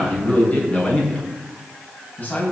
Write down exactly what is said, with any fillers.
Dulu dia udah banyak ya. Nah,